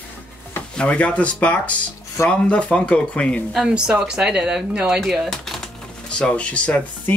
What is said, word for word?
Now we got this box from the Funko Queen. I'm so excited. I have no idea. So she said theme